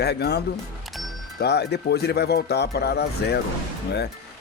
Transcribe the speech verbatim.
Carregando, tá? E depois ele vai voltar para a área zero, não é?